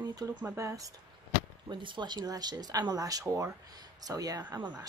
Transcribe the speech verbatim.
I need to look my best with these flashing lashes. I'm a lash whore, so yeah, I'm a lash